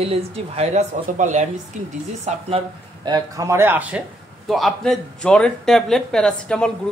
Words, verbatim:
LSD virus অথবা lamb skin disease আপনার খামারে আসে, তো আপনি জ্বরের ট্যাবলেট প্যারাসিটামল গ্রুপ